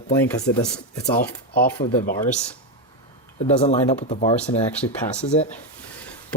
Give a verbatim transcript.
playing because it does, it's off off of the Vars. It doesn't line up with the Vars and it actually passes it.